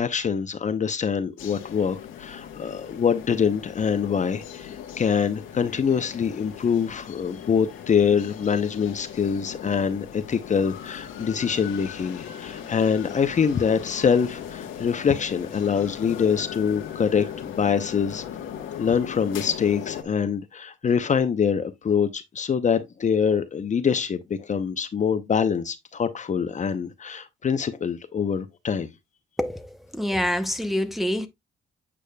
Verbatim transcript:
actions, understand what worked, uh, what didn't, and why, can continuously improve uh, both their management skills and ethical decision making. And I feel that self reflection allows leaders to correct biases, learn from mistakes, and refine their approach so that their leadership becomes more balanced, thoughtful, and principled over time. Yeah, absolutely.